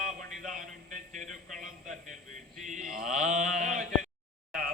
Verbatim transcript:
പണിതാനുണ്ടെ ചെരുക്കളം തന്നിൽ വീഴ്ത്തി